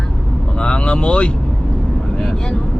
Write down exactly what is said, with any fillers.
Mangangamoy. Ano yan? Yan o.